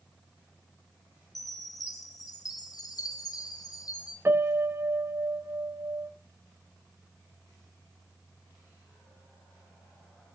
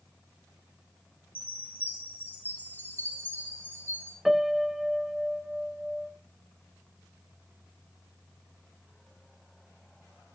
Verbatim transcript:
(no speech)